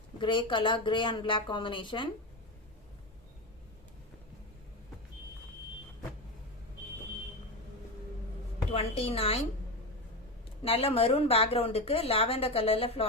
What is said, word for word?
Grey color, grey and black combination. twenty-nine. நல்ல maroon background க்கு lavender color ல